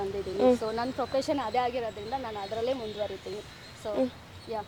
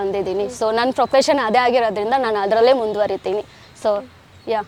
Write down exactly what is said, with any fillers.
ಬಂದಿದ್ದೀನಿ. ಸೊ ನನ್ನ ಪ್ರೊಫೆಷನ್ ಅದೇ ಆಗಿರೋದ್ರಿಂದ ನಾನು ಅದರಲ್ಲೇ ಮುಂದುವರಿತೀನಿ. So yeah